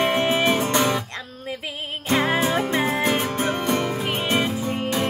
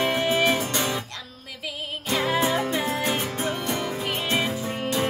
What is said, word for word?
I'm living out my broken dreams.